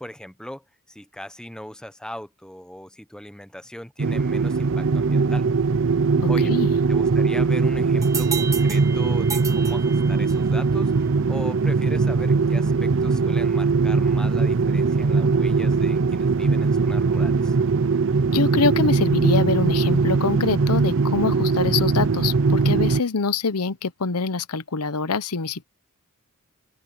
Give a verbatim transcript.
Por ejemplo, si casi no usas auto o si tu alimentación tiene menos impacto ambiental. Ok. Oye, ¿te gustaría ver un ejemplo concreto de cómo ajustar esos datos o prefieres saber qué aspectos suelen marcar más la diferencia en las huellas de quienes viven en zonas rurales? Yo creo que me serviría ver un ejemplo concreto de cómo ajustar esos datos, porque a veces no sé bien qué poner en las calculadoras y mis